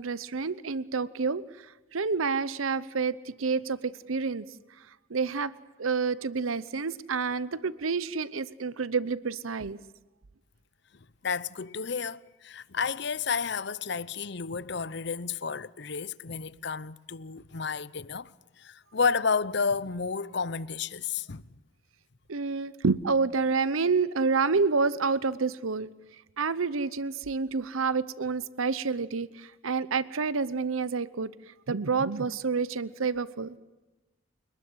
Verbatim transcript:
Restaurant in Tokyo run by a chef with decades of experience. They have uh, to be licensed and the preparation is incredibly precise. That's good to hear. I guess I have a slightly lower tolerance for risk when it comes to my dinner. What about the more common dishes? Mm, oh, the ramen, uh, ramen was out of this world. Every region seemed to have its own specialty, and I tried as many as I could. The broth was so rich and flavorful.